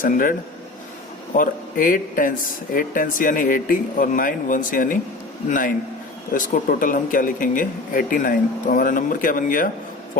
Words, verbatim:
Hundred और eight tense eight tense यानी eighty और नाइन वंस यानी नाइन, तो इसको टोटल हम क्या लिखेंगे एटी नाइन। तो हमारा नंबर क्या बन गया